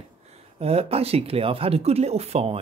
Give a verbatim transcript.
Uh, basically, I've had a good little find.